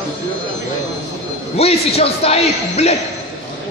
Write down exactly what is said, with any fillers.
Высечь, он стоит, блядь!